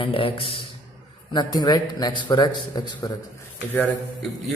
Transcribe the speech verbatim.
and x, nothing, right? And x for x, x for x. If you are if you